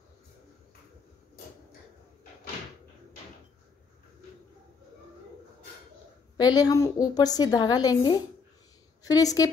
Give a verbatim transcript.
पहले हम ऊपर से धागा लेंगे, फिर इसके